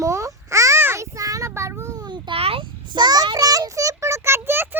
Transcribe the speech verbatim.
పైసాన బరువు ఉంటాయి. So friends ఇప్పుడు కట్ చేస్తున్నాం.